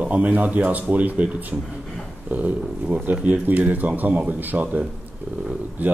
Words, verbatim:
Ամենադիասպորիկ պետություն, որտեղ երկու երեք անգամ ավելի շատ է